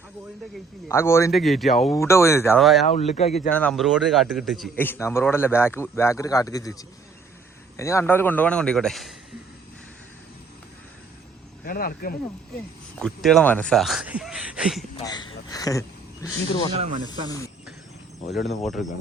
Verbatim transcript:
ആ ഗോളിന്റെ ഗേറ്റ് അവിടെ പോയി നിർത്തി. അഥവാ ഞാൻ ഉള്ളിലേക്ക് വെച്ചാണ് നമ്പർ ബോർഡ് കാട്ട് കിട്ടിച്ച്. ഏയ് നമ്പർ ബോർഡല്ല, ബാക്ക് ബാക്കൊരു കാട്ട് കിട്ടിച്ച്. ഇനി കണ്ടവർ കൊണ്ടുപോകണം, കൊണ്ടിക്കോട്ടെ. കുട്ടികളെ മനസ്സാ. ഓരോടൊന്ന് ഫോട്ടോ എടുക്കണം.